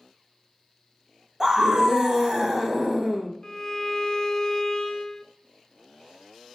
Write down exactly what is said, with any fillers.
(no speech)